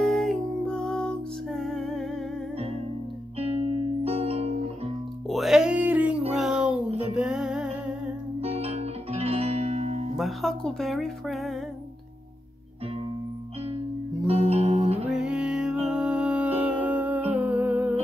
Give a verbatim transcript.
rainbow's end, waiting round the bend, my huckleberry friend. Moon